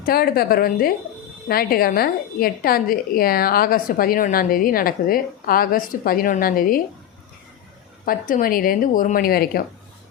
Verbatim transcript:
Third paper வந்து ஞாயிற்றுக்கிழமை எட்டாந்தே August பதினொன்றாந்தேதி நடக்குது. ஆகஸ்ட் பதினொன்றாந்தேதி பத்து மணிலேருந்து ஒரு மணி வரைக்கும்.